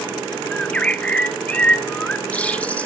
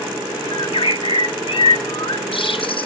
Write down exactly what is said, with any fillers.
(no speech)